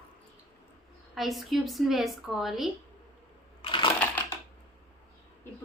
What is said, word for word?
Ice క్యూబ్స్ని వేసుకోవాలి.